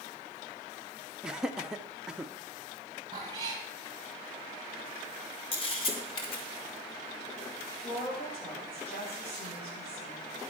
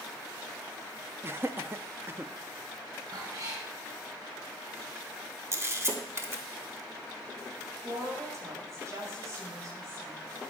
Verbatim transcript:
Four hotels just as soon as we see.